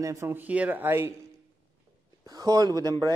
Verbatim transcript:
And then from here I hold with the embrace.